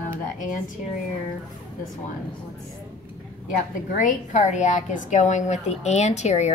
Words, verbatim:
Oh, the anterior, this one. Let's, yep, the great cardiac is going with the anterior.